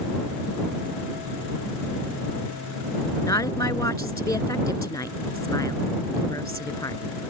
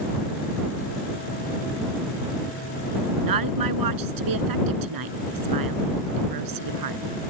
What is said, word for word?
Not if my watch is to be effective tonight, he smiled, and rose to depart.